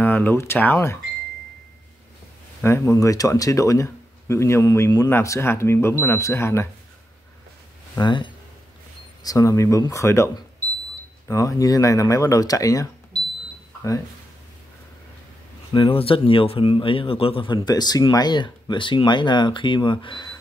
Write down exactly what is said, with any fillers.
à, nấu cháo này. Đấy, mọi người chọn chế độ nhé. Ví dụ như mà mình muốn làm sữa hạt thì mình bấm vào làm sữa hạt này. Đấy. Sau là mình bấm khởi động. Đó, như thế này là máy bắt đầu chạy nhá. Đấy. Nên nó rất nhiều phần ấy, có còn phần vệ sinh máy. Vệ sinh máy là khi mà